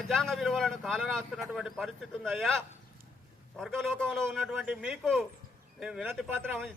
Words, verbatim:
రాజ్యాంగ విలువలను కాలరాస్తున్నటువంటి పరిస్థితి ఉందయ్యా. స్వర్గలోకంలో ఉన్నటువంటి మీకు మేము వినతి పత్రం